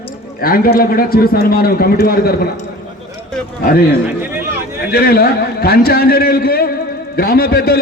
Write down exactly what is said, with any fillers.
యాంకర్లకు కూడా చిరు సన్మానం కమిటీ వారి తరఫున. అరే ఆంజనేయుల కంచ ఆంజనేయులకు గ్రామ పెద్దలు